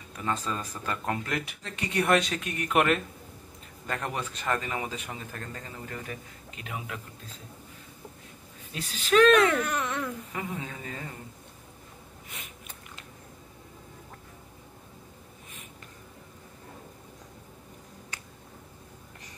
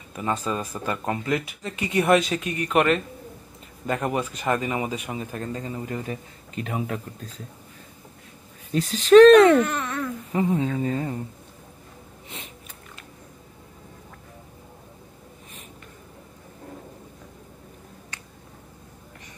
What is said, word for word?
তো নাস্তা টাস্তা তার কমপ্লিট। কি কি হয় সে কি কি করে দেখাবো আজকে সারাদিন, আমাদের সঙ্গে থাকেন। দেখেন উঠে উঠে কি ঢংটা করতেছে।